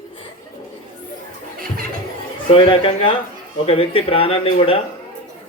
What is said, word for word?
so ఈ రకంగా ఒక వ్యక్తి ప్రాణాన్ని కూడా